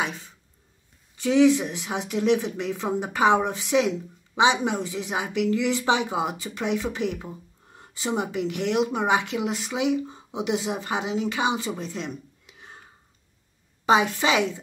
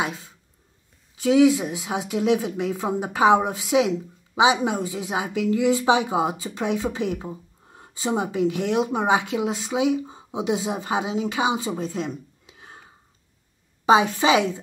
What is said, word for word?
life. Jesus has delivered me from the power of sin. Like Moses, I've been used by God to pray for people. Some have been healed miraculously, others have had an encounter with him. By faith,